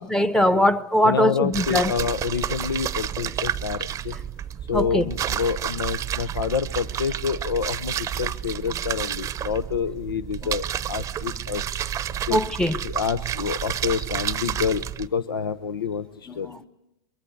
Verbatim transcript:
right? Uh, what what all Whenever should I'm be done? uh, recently purchased a car, okay, so Okay. uh, my my father purchased uh, of my sister's favorite car only. Not uh, he deserve asked with us. Just Okay. he asked of a family girl because I have only one sister.